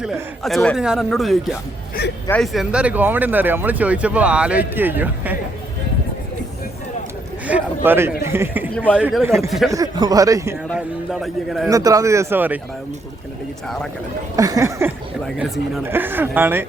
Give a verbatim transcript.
ആ ചോദ്യം ഞാൻ എന്നോട് ചോദിക്കാം. ഗൈസ് എന്താ പറയുക, കോമഡി എന്താ പറയുക, നമ്മൾ ചോദിച്ചപ്പോൾ ആലോചിക്കുകയോ എത്രാമത്തെ ദിവസം പറയും ആണ്.